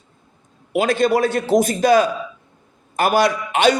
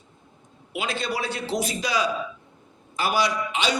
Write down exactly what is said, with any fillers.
অনেকে বলে যে কৌশিকদা আমার আয়ু